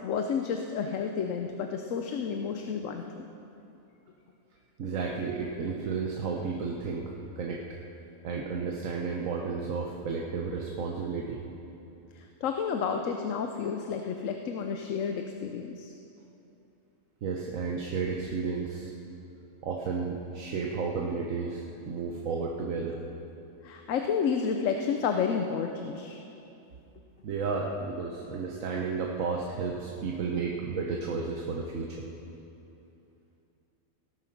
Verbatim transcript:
wasn't just a health event but a social and emotional one too. Exactly, it influenced how people think, connect, and understand the importance of collective responsibility. Talking about it now feels like reflecting on a shared experience. Yes, and shared experience often shape how communities move forward together. I think these reflections are very important. They are because understanding the past helps people make better choices for the future.